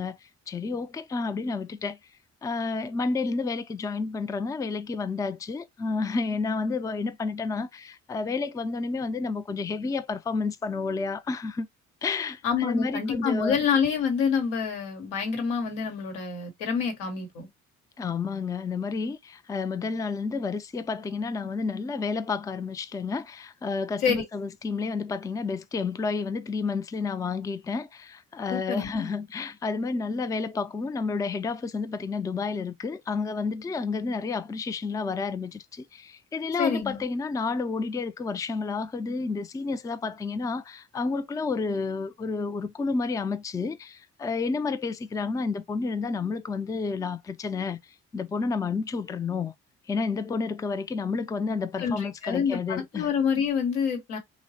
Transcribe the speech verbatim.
சரி ஓகே அ அப்படின்னு நான் விட்டுட்டேன். அ மண்டேலருந்து வேலைக்கு ஜாயின் பண்றேங்க. வேலைக்கு வந்தாச்சு. அ நான் வந்து வ என்ன பண்ணிட்டேன்னா, அ வேலைக்கு வந்தோனயுமே வந்து நம்ம கொஞ்சம் ஹெவியா பெர்ஃபார்மன்ஸ் பண்ணுவோம் இல்லையா? அந்த ஆமாங்க. மாரி கண்டிப்பா. கொஞ்சம் முதல் நாளே வந்து நம்ப பயங்கரமா வந்து நம்மளோட திறமைய காமிப்போம். ஆமாங்க. அந்த மாரி அ முதல் நாள்லருந்து வரிசையா பார்த்தீங்கன்னா, நான் வந்து நல்லா வேல பார்க்க ஆரம்பிச்சுட்டேங்க. அ சரி. கஸ்டமர் சர்விஸ் டீம்லயே வந்து பார்த்தீங்கன்னா, பெஸ்ட் எம்ப்ளாயி வந்து மூன்று மந்த்ஸ்லயே நான் வாங்கிட்டேன். அ சூப்பருங்க. அது மாரி நல்லா வேல பார்க்கவும், நம்மளோட ஹெட் ஆஃபீஸ் வந்து பார்த்தீங்கன்னா, துபாய்ல இருக்கு. அங்க வந்துட்டு அங்கருந்து நெறைய அப்ரிசியேஷன்லாம் வர ஆரம்பிச்சுருச்சு. இதெல்லாம் வந்து சரிங்க. பார்த்தீங்கன்னா, நாள் ஓடிட்டே இருக்கு. வருஷங்கள் ஆகுது. இந்த சீனியர்ஸ்லாம் பார்த்தீங்கன்னா, அவங்களுக்குள்ள ஒரு ஒரு ஒரு குழு மாரி அமைச்சு, அ என்ன மாரி பேசிக்கிறாங்கன்னா, இந்த பொண்ணு இருந்தா நம்மளுக்கு வந்து லா பிரச்சன. இந்த பொண்ண நம்ம அனுப்பிச்சு விட்டுறணும். ஏன்னா, இந்த பொண்ணு இருக்க வரைக்கும் நம்மளுக்கு வந்து அந்த பெர்ஃபார்மன்ஸ் சொல்றீங்க. அதாவது இந்த கிடைக்காது. படத்துல வர மாரியே வந்து பிளான்